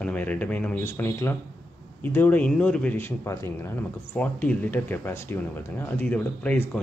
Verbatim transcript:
அந்த மாதிரி ரெண்டுமே நம்ம யூஸ் பண்ணிக்கலாம். இதோட இன்னொரு வேரியேஷன் பார்த்தீங்கன்னா நமக்கு ஃபார்ட்டி லிட்டர் கெப்பாசிட்டி ஒன்று வருதுங்க. அது இதை விட ப்ரைஸ் கொஞ்சம்